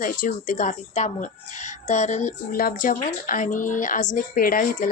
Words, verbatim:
जायचे होते गावी त्यामुळं. तर गुलाबजामुन आणि अजून एक पेढा घेतलेला